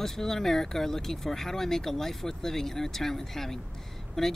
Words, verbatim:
Most people in America are looking for, how do I make a life worth living in retirement with having? When I